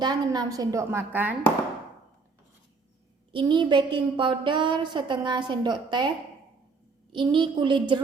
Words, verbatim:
dan enam sendok makan. Ini baking powder setengah sendok teh. Ini kulit jeruk